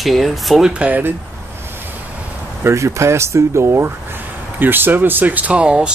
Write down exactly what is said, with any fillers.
can, fully padded. There's your pass-through door. You're seven six tall.